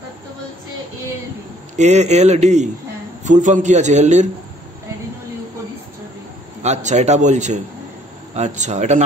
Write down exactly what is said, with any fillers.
তত্ত্ব বলছে এএলডি এএলডি full form কি আছে এএলডি এর? অ্যাডিনোলিউকোডিস্ট্রফি। আচ্ছা এটা বলছে। আচ্ছা এটা